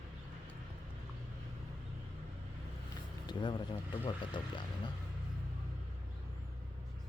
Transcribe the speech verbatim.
ဒီဘက်မှာကျွန်တော်တစ်ဝက်ကတုတ်ပြမယ်နော်